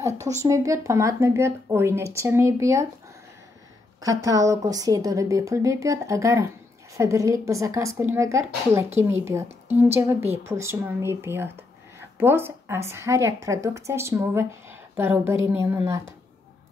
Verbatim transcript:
تورس میبیاد، پماد میبیاد، اوینچه میبیاد، کاتالوگ و سی دلار بیپول میبیاد. اگر فبریک با زکاس کنیم اگر پولکی میبیاد. اینجا و بیپول شما میبیاد. باز از هر یک پرودکت شما برابری میموند.